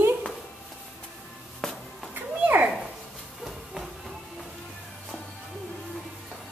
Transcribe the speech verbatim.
Come here.